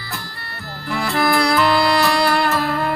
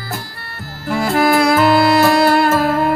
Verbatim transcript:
(no speech)